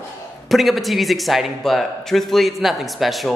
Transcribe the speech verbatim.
Putting up a T V is exciting, but truthfully, it's nothing special.